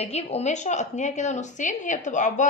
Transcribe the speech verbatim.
بجيب قماشه اقطنيها كده نصين، هي بتبقى عباره